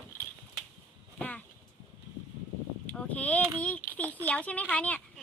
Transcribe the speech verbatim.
อ่ะโอเคสีสีเขียวใช่ไหมคะเนี่ย